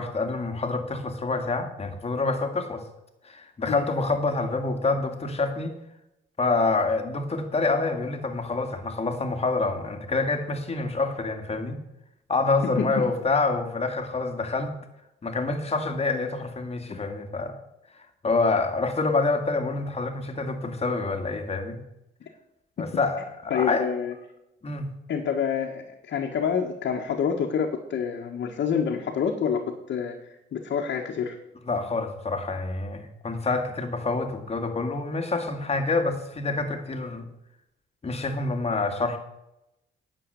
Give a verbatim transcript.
رحت قبل ما المحاضرة بتخلص ربع ساعة، يعني كنت فاضل ربع ساعة بتخلص. دخلت بخبط على الباب وبتاع، الدكتور شافني، فالدكتور اتريق عليا بيقول لي طب ما خلاص احنا خلصنا المحاضرة، انت كده جاي تمشيني مش اكتر يعني، فاهمني؟ قعد اهزر معايا وبتاع، وفي الاخر خالص دخلت ما كملتش عشر دقايق لقيته حرفيا مشي، فاهمني؟ ف هو رحت له بعدها بتريق بقول له انت حضرتك مشيت يا دكتور بسببي ولا ايه، فاهمني؟ بس طيب عادي. آه، امم انت بقى يعني كمان كمحاضرات وكده كنت ملتزم بالمحاضرات ولا كنت بتفوت حاجات كتير؟ لا خالص بصراحة، يعني كنت ساعات كتير بفوت والجو ده كله، مش عشان حاجة، بس في دكاترة كتير مش شايفهم لما شرح